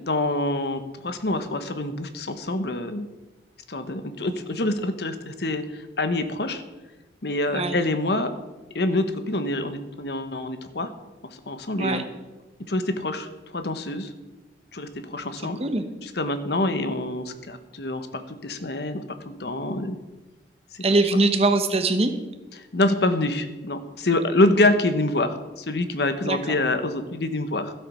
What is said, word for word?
Dans trois semaines, on va on va se faire une bouffe tous ensemble, heu, histoire de tu tu toujours rester en fait, tu restes rester amis et proches, mais heu, Ouais. elle et moi et même d'autres copines, on est on est on est on est trois ense ensemble et heu, Ouais. et toujours restés proches. trois danseuses, toujours restées proches C'est ensemble cool. jusqu'à maintenant et on se capte, heu, on se parle toutes les semaines, on se parle tout le temps, heu, c'est Elle cool, est quoi. venue te voir aux États-Unis? Non, elles sont pas venues, non. C'est l'autre gars qui est venu me voir, celui qui m'avait présenté, D'accord. heu, aux autres, lui il est venu me voir.